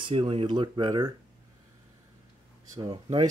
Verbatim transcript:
ceiling would look better. So nice